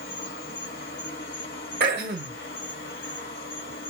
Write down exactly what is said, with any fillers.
(no speech)